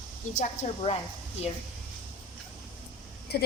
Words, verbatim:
injector brand here.